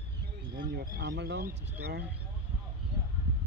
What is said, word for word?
And then you have Ameland there.